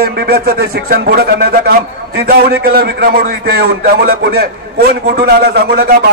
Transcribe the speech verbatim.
एमबीबीएसचं ते शिक्षण पुढे करण्याचं काम जिजाऊने केलं विक्रमगड इथे येऊन. त्यामुळे कोणी कोण कुठून आला सांगू नका.